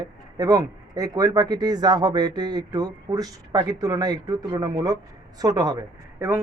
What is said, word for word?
এবং এই কোয়েল পাখিটি যা হবে এটি একটু পুরুষ পাখির তুলনায় একটু তুলনামূলক ছোট হবে এবং